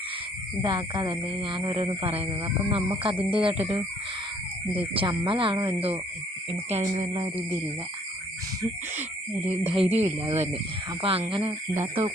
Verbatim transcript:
ഇതാക്കാതല്ലേ ഞാൻ ഓരോന്ന് പറയുന്നത്. അപ്പം നമുക്ക് അതിൻ്റേതായിട്ടൊരു എന്ത് ചമ്മലാണോ എന്തോ, എനിക്കതിനുള്ള ഒരു ഇതില്ല, ഒരു ധൈര്യമില്ല അത് തന്നെ. അപ്പോൾ അങ്ങനെ ഇല്ലാത്ത